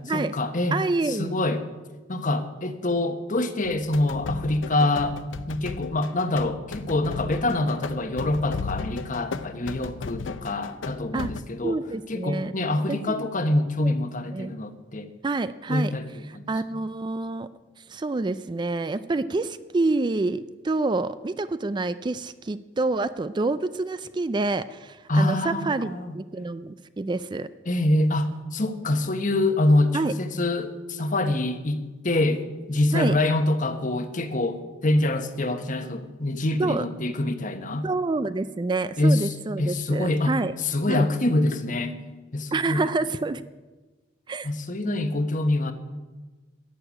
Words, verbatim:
はい。そっか。あ、え、いえいえ。すごい。なんか、えっと、どうしてそのアフリカに結構、まあ、なんだろう、結構なんかベタなのは、例えばヨーロッパとかアメリカとかニューヨークとかだと思うんであ、すけど、そうですね。結構ね、アフリカとかにも興味持たれてるのって、はい、どういったはい。理由なんですあか？のーそうですね。やっぱり景色と、見たことない景色と、あと動物が好きで、あの、サファリに行くのも好きです。ええ、あ、そっか、そういう、あの、直はい、接サファリ行って、実際のライはい。オンとか、こう、結構デンジャラスってわけじゃないですけど、ね、ジープに乗ってそう、いくみたいな。そうですね。え、そうです、す、え、そうです。すごい、あ、はい、すごいはい。アクティブですね。え、すごい。そうです。あ、そういうのにご興味が。